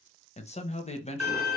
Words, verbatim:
and somehow the adventure